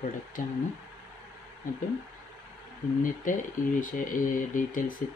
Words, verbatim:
പ്രൊഡക്റ്റാണ്. അപ്പം ഇന്നത്തെ ഈ വിഷയ ഡീറ്റെയിൽസ്